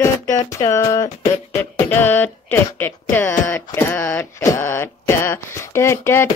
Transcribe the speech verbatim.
da da da da da da da da da da da da